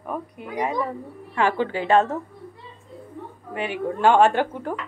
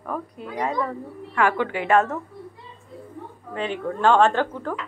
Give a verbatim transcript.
Okay I love you. हाँ कुट गई, डाल दो। Very good. नाउ अदरक कूटो।